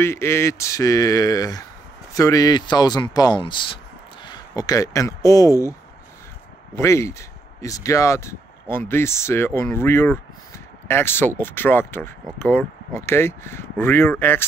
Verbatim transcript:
thirty-eight thousand pounds. Okay, and all weight is got on this uh, on rear axle of tractor. Okay, okay, rear axle.